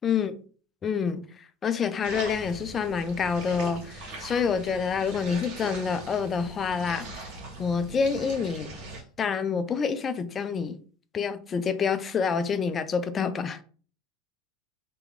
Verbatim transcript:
嗯嗯，而且它热量也是算蛮高的哦，所以我觉得啊，如果你是真的饿的话啦，我建议你，当然我不会一下子叫你不要直接不要吃啊，我觉得你应该做不到吧。